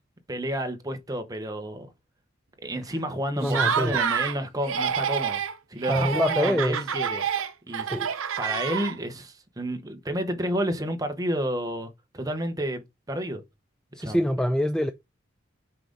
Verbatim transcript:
pelea al puesto, pero encima jugando No, por sí. Foden, él no, es có- no está cómodo. Si lo Para dejas mí jugar cuando Mbappé él es. quiere. Y Sí. para él es. Te mete tres goles en un partido totalmente perdido. El Sí, sí, chabón. no, para mí es del